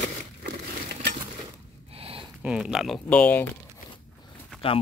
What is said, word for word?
đặt nó đôn